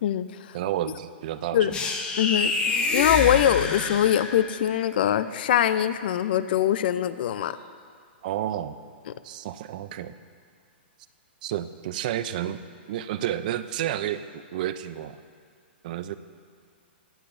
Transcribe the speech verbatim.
嗯。可能我比较大声。是，嗯哼，因为我有的时候也会听那个单依纯和周深的歌嘛。哦，嗯。哦，OK。是，就单依纯，那呃对，那这两个我也听过，可能是